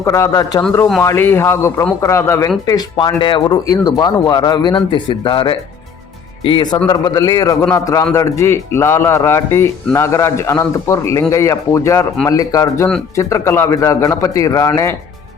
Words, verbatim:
ಪ್ರಮುಖರಾದ ಚಂದ್ರು ಮಾಳಿ ಹಾಗೂ ಪ್ರಮುಖರಾದ ವೆಂಕಟೇಶ್ ಪಾಂಡೆ ಅವರು ಇಂದು ಭಾನುವಾರ ವಿನಂತಿಸಿದ್ದಾರೆ. ಈ ಸಂದರ್ಭದಲ್ಲಿ ರಘುನಾಥ್ ರಾಂದಡ್ಜಿ, ಲಾಲಾ ರಾಟಿ, ನಾಗರಾಜ್ ಅನಂತಪುರ್, ಲಿಂಗಯ್ಯ ಪೂಜಾರ್, ಮಲ್ಲಿಕಾರ್ಜುನ್, ಚಿತ್ರಕಲಾವಿದ ಗಣಪತಿ ರಾಣೆ,